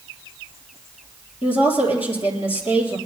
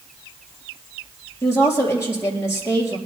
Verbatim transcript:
He was also interested in the stage